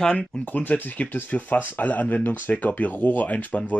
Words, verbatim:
kann. Und grundsätzlich gibt es für fast alle Anwendungszwecke, ob ihr Rohre einspannen wollt,